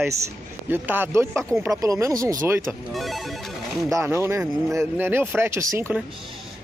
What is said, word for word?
Eu tava doido pra comprar pelo menos uns oito. Não, não dá não, né? Não é nem o frete o cinco, né?